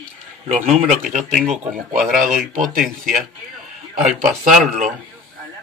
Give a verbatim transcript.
los números que yo tengo como cuadrado y potencia, al pasarlo